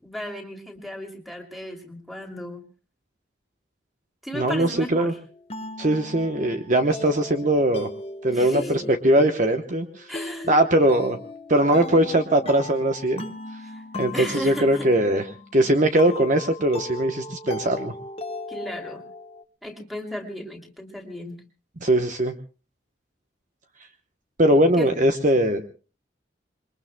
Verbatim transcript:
va a venir gente a visitarte de vez en cuando. Sí me No, no, parece sí, mejor. claro. Sí, sí, sí. eh, Ya me estás haciendo tener una perspectiva diferente. Ah, pero, pero no me puedo echar para atrás ahora sí, ¿eh? Entonces yo creo que, que sí me quedo con esa, pero sí me hiciste pensarlo. Claro, hay que pensar bien, hay que pensar bien. Sí, sí, sí. Pero bueno, ¿Qué? este,